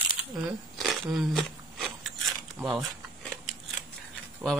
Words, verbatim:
Hmm. Hmm. Wow. Wow.